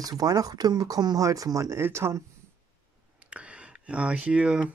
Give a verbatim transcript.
zu Weihnachten bekommen halt von meinen Eltern. Ja, hier